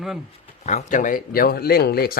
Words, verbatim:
นั่นเอาจังไรเดี๋ยวเร่งเลข